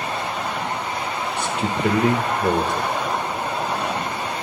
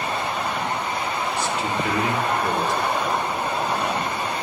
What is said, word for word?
Stupidity, loyalty.